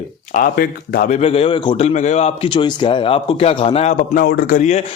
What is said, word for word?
आप एक ढाबे पे गए हो, एक होटल में गए हो, आपकी चॉइस क्या है, आपको क्या खाना है, आप अपना ऑर्डर करिए,